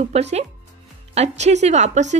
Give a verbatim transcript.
ऊपर से अच्छे से वापस से